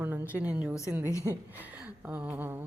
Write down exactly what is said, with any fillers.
నుంచి నేను చూసింది